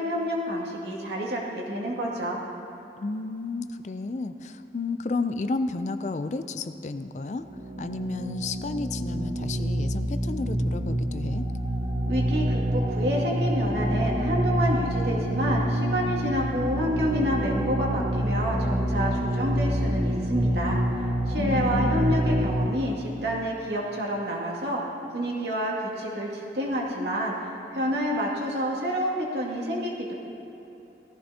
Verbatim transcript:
협력 방식이 자리 잡게 되는 거죠. 음, 그래. 음, 그럼 이런 변화가 오래 지속되는 거야? 아니면 시간이 지나면 다시 예전 패턴으로 돌아가기도 해? 위기 극복 후의 생긴 변화는 한동안 유지되지만 시간이 지나고 환경이나 멤버가 바뀌면 점차 조정될 수는 있습니다. 신뢰와 협력의 경험이 집단의 기억처럼 남아서 분위기와 규칙을 지탱하지만 변화에 맞춰서 새로운 패턴이 생기기도